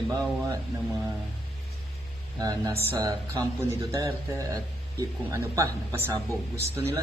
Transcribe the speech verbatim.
Halimbawa ng mga uh, nasa kampo ni Duterte at kung ano pa napasabog. Gusto nila